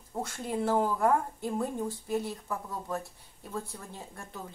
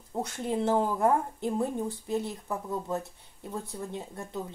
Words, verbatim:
ушли на ура, и мы не успели их попробовать. И вот сегодня готовлю